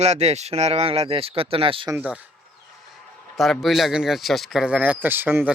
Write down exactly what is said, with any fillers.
বাংলাদেশ, সোনার বাংলাদেশ কত না সুন্দর, তার বই লাগুন শেষ করে দেন, এত সুন্দর।